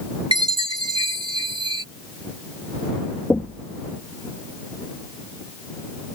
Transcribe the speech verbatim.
(no speech)